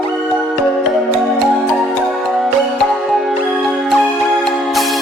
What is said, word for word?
(no speech)